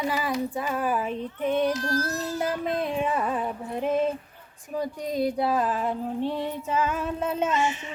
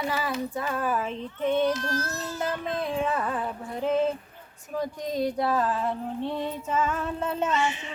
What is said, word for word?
नांचा इथे धुंद मेळा भरे, स्मृती जाणून चालल्या